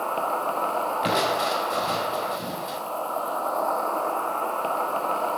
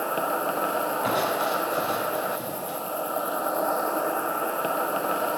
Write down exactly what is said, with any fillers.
(no speech)